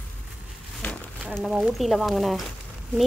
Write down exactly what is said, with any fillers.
நம்ம ஊட்டியில் வாங்கின